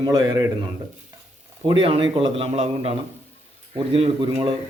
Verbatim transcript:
കുരുമുളക് ഏറെ ഇടുന്നുണ്ട്. പൊടിയാണെങ്കിൽ കൊള്ളത്തില്ല, നമ്മൾ അതുകൊണ്ടാണ് ഒറിജിനൽ കുരുമുളക്